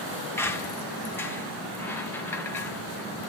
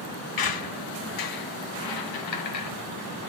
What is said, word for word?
(no speech)